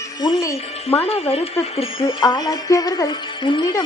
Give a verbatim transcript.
உன்னை மன வருத்தத்திற்கு ஆளாக்கியவர்கள் உன்னிடம்